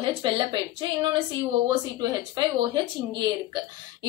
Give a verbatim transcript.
H வெளில போயிடுச்சு. இன்னொன்னு C O O C two H five O H இங்கே இருக்கு.